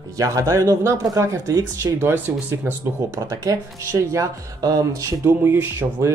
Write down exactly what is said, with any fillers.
Я гадаю, новина про крак еф те ікс ще й досі усіх на слуху. Про таке ще я ем, ще думаю, що ви